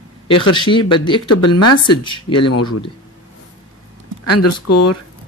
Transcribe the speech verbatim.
اخر شيء بدي اكتب المسج يلي موجوده اندرسكور